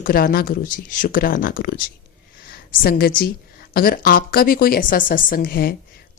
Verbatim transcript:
शुक्राना गुरु जी, शुक्राना गुरु जी। संगत जी, अगर आपका भी कोई ऐसा सत्संग है